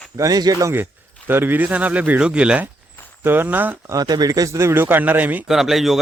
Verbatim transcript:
Ganesh gate लावून घे. तर विहिरीत आहे ना आपल्या बेडूक गेलाय, तर ना त्या बेडकाची सुद्धा व्हिडिओ काढणार आहे मी. तर आपल्या योगा